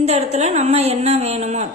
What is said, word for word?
இந்த இடத்துல நம்ம என்ன வேணுமோ